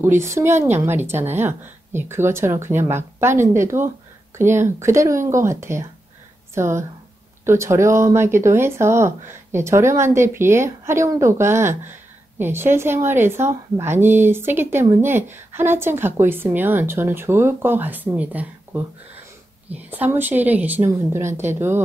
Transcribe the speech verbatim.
우리 수면 양말 있잖아요. 예, 그것처럼 그냥 막 빠는데도 그냥 그대로인 것 같아요. 그래서 또 저렴하기도 해서 예, 저렴한 데 비해 활용도가 예, 실생활에서 많이 쓰기 때문에 하나쯤 갖고 있으면 저는 좋을 것 같습니다. 그, 예, 사무실에 계시는 분들한테도